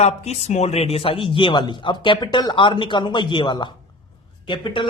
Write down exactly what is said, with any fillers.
आपकी small radius आ गई ये वाली। अब कैपिटल आर निकालूंगा ये वाला, कैपिटल